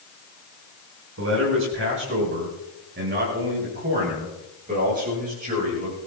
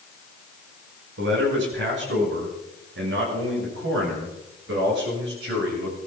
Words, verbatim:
The letter was passed over, and not only the coroner, but also his jury looked